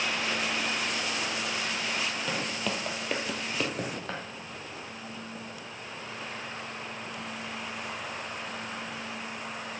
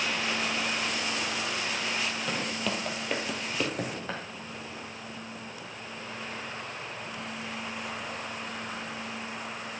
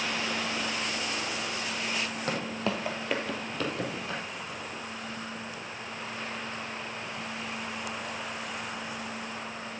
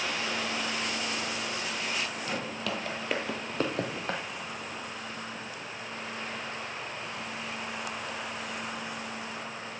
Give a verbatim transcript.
(no speech)